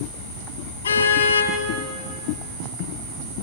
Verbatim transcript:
(no speech)